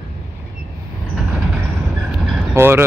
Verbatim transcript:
और